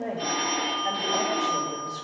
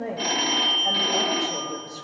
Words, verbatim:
And the other children's